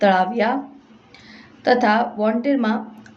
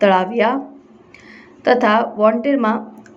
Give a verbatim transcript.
તળાવ્યા તથા વોન્ટેડમાં